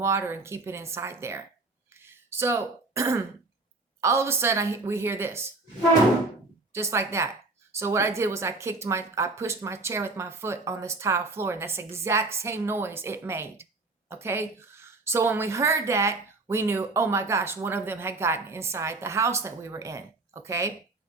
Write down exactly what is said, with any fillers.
water and keep it inside there. So all of a sudden I, we hear this, just like that. So what I did was I kicked my, I pushed my chair with my foot on this tile floor, and that's the exact same noise it made. Okay. So when we heard that, we knew, oh my gosh, one of them had gotten inside the house that we were in. Okay.